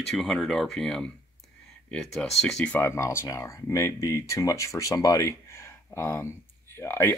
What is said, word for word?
two hundred R P M at uh, sixty-five miles an hour. It may be too much for somebody. Um, I,